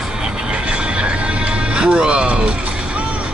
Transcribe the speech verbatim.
Bro.